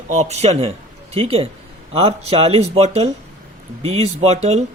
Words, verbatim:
Option है, ठीक है। आप चालीस बॉटल, बीस बॉटल